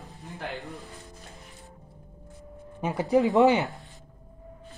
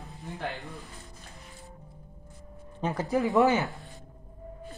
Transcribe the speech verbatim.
Minta dulu. Yang kecil di bawah ya?